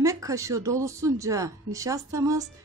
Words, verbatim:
Yemek kaşığı dolusunca nişastamız,